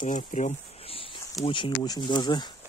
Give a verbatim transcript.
прям очень-очень даже